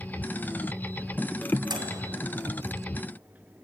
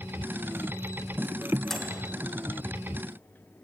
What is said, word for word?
(no speech)